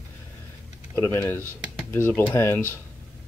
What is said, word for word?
put them in his visible hands.